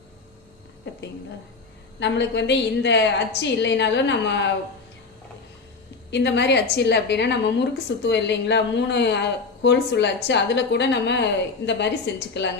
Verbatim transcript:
பார்த்தீங்களா, நம்மளுக்கு வந்து இந்த அச்சு இல்லைனாலும் நம்ம இந்த மாதிரி அச்சு இல்லை அப்படின்னா நம்ம முறுக்கு சுற்றுவோம் இல்லைங்களா, மூணு ஹோல்ஸ் உள்ள அச்சு, அதில் கூட நம்ம இந்த மாதிரி செஞ்சுக்கலாங்க.